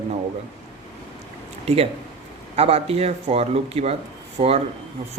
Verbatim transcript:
करना होगा। ठीक है, अब आती है फॉर लूप की बात। फॉर